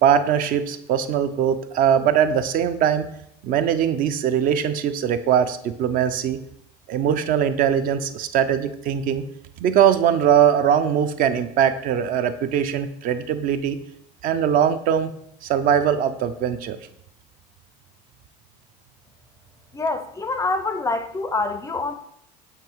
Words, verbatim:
partnerships, personal growth. Uh, but at the same time, managing these relationships requires diplomacy, emotional intelligence, strategic thinking, because one ra- wrong move can impact uh, reputation, credibility, and the long term survival of the venture. Yes, even I would like to argue on